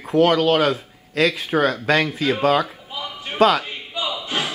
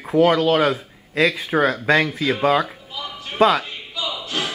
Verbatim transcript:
Quite a lot of extra bang for your buck, but